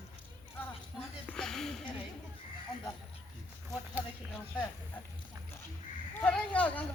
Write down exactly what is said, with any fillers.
ਉਹਦੇ ਤੇ ਨਹੀਂ ਫੇਰੇ ਹੁੰਦਾ ਕੋਠਾ ਦੇ ਕਿਉਂ ਹੈ ਖੜਾ ਹੀ ਆ ਜਾਂਦਾ